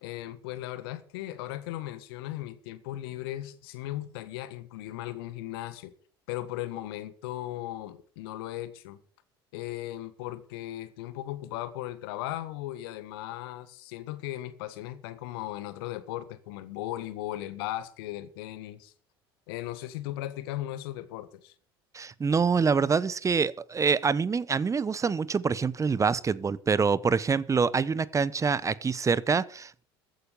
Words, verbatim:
Em, pues la verdad es que ahora que lo mencionas en mis tiempos libres, sí me gustaría incluirme a algún gimnasio, pero por el momento no lo he hecho, em, porque estoy un poco ocupado por el trabajo y además siento que mis pasiones están como en otros deportes, como el voleibol, el básquet, el tenis. Eh, no sé si tú practicas uno de esos deportes. No, la verdad es que eh, a mí me, a mí me gusta mucho, por ejemplo, el básquetbol, pero, por ejemplo, hay una cancha aquí cerca.